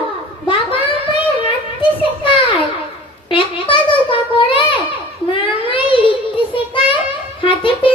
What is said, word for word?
বাবা আমায় হাঁটতে শেখায়, এক পা দুই পা করে মা আমায় লিখতে শেখায়, হাতে